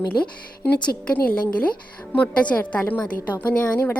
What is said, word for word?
ഇനി ചിക്കൻ ഇല്ലെങ്കിൽ മുട്ട ചേർത്താലും മതി കേട്ടോ. അപ്പോൾ ഞാനിവിടെ